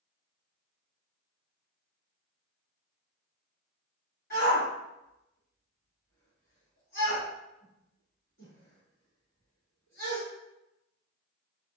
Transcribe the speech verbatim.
(no speech)